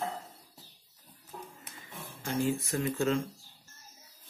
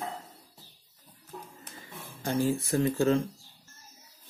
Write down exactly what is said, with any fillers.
आणि समीकरण